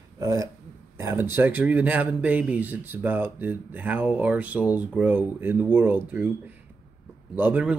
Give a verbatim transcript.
uh, having sex or even having babies. It's about the, how our souls grow in the world through love and relationship.